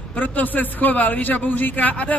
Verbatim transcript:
Proto se schoval, víš, a Bůh říká, Adam,